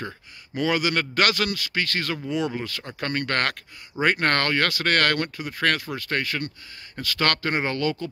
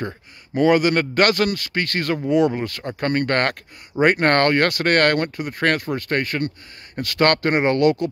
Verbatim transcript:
sector. More than a dozen species of warblers are coming back right now. Yesterday I went to the transfer station and stopped in at a local